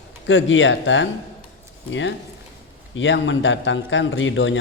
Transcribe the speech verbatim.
kegiatan ya yang mendatangkan ridhonya